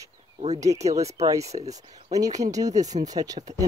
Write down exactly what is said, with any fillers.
ridiculous prices when you can do this in such a